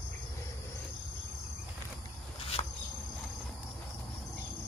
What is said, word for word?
(no speech)